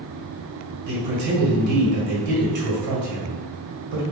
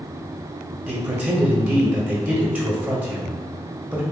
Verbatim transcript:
They pretended indeed that they did it to affront him, but